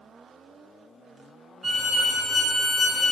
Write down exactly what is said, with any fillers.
(no speech)